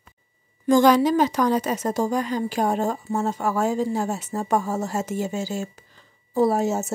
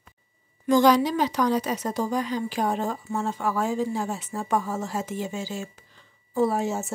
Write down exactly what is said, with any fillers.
Müğənni Mətanət Əsədova həmkarı Manaf Ağayevin nəvəsinə bahalı hədiyyə verib. Olay yazıb.